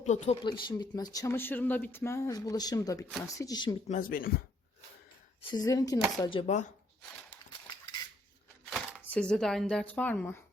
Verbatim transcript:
Topla topla işim bitmez. Çamaşırım da bitmez. Bulaşım da bitmez. Hiç işim bitmez benim. Sizlerinki nasıl acaba? Sizde de aynı dert var mı?